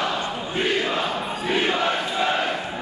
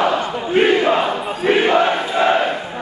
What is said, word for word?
Viva! Viva!